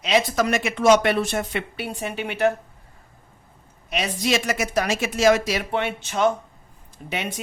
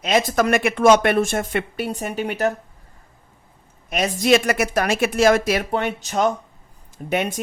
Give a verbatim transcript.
H તમને કેટલું આપેલું છે ફિફ્ટીન સેન્ટીમીટર, એસજી એટલે કે તાણી કેટલી આવે તેર પોઈન્ટ છ, ડેન્સિટી